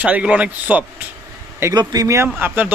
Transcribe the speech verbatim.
শাড়িগুলো অনেক সফট, এগুলো প্রিমিয়াম। আপনার